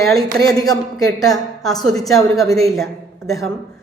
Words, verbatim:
അയാൾ ഇത്രയധികം കേട്ട് ആസ്വദിച്ച ഒരു കവിതയില്ല. അദ്ദേഹം